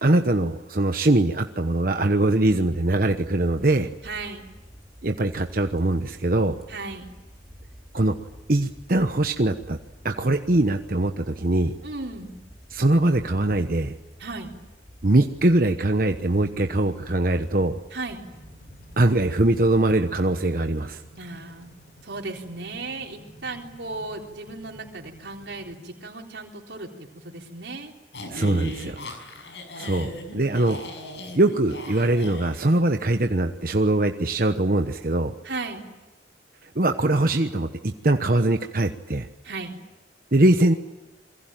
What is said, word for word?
あなたのその趣味に合ったものがアルゴリズムで流れてくるので、はい、やっぱり買っちゃうと思うんですけど、はい、この一旦欲しくなった、あ、これいいなって思った時に、うん、その場で買わないで、はい、みっかぐらい考えてもう一回買おうか考えると、はい、案外踏みとどまれる可能性があります。あ、そうですね。一旦こう自分の中で考える時間をちゃんと取るっていうことですね。そうなんですよ。そうで、あのよく言われるのが、その場で買いたくなって衝動買いってしちゃうと思うんですけど、はい、うわこれ欲しいと思って一旦買わずに帰って、はい、で冷静に